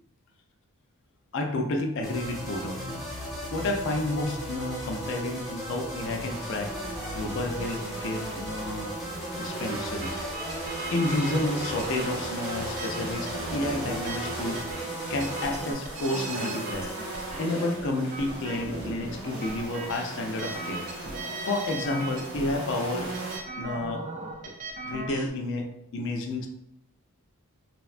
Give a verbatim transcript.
I totally agree with both of you. What I find most you know, compelling is how A I can track global healthcare uh, dispensary. In regions with shortage of uh, specialists, A I diagnostic tools can act as force multiplier, enable community clin- clinics to deliver high standard of care. For example, A I-powered uh, retail ima- imaging